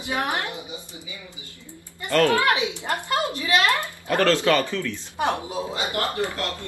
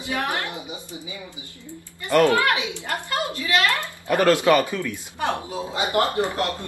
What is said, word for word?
John? Yeah, that's the name of the shoe. It's oh. Karate. I told you that. I thought it was called Cooties. Oh, Lord. I thought they were called Cooties.